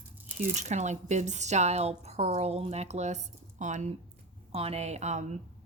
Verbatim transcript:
huge kind of like bib style pearl necklace on on a um,